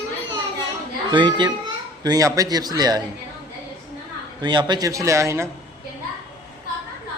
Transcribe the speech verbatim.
ਤੁਸੀਂ ਚਿਪ ਤੁਸੀਂ ਆਪੇ ਚਿਪਸ ਲਿਆ ਸੀ ਤੁਸੀਂ ਆਪੇ ਚਿਪਸ ਲਿਆ ਸੀ ਨਾ